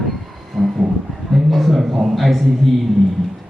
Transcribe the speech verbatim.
ครับผมในในส่วนของ ไอ ซี ที นี่